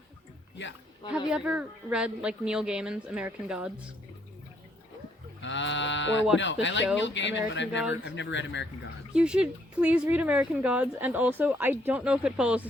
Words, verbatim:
Yeah. Have you ever read like Neil Gaiman's American Gods? Uh, or watched no, the I show like Neil Gaiman, American but I've Gods? never I've never read American Gods. You should please read American Gods, and also I don't know if it follows the